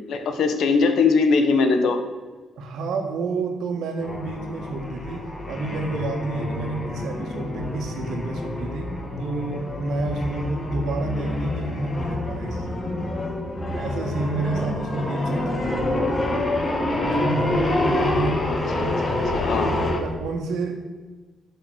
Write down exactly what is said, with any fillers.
Like और फिर stranger things भी देखी मैंने तो। हाँ, वो तो मैंने भी बीच में छोड़ दी थी। अभी मेरे को याद नहीं है कि मैंने किस एपिसोड पे, किस सीज़न पे छोड़ी थी। तो मैं उसको दोबारा देखने की हिम्मत नहीं कर पाया इस सीज़न में। ऐसा सीन मेरे साथ उसमें बीच में था। फिर मेरे को याद नहीं है कि अच्छा अच्छा अच्छा। मैं कौन से